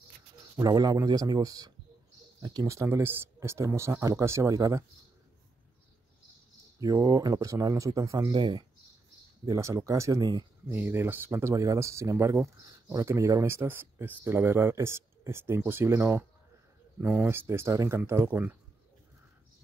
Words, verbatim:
Hola, hola, buenos días amigos. Aquí mostrándoles esta hermosa alocasia variegada. Yo en lo personal no soy tan fan de, de las alocasias ni, ni de las plantas variegadas. Sin embargo, ahora que me llegaron estas, este, la verdad es este, imposible no, no este, estar encantado con,